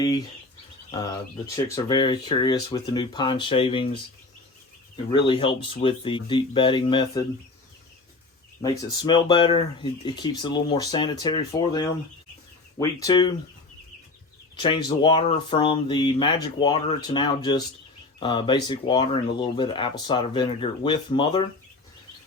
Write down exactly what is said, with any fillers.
Uh, the chicks are very curious with the new pine shavings. It really helps with the deep bedding method. Makes it smell better. It, it keeps it a little more sanitary for them. Week two, change the water from the magic water to now just uh, basic water and a little bit of apple cider vinegar with mother.